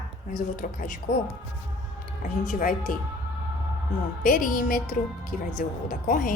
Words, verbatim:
mas eu vou trocar de cor, a gente vai ter um perímetro, que vai dizer o voo da corrente,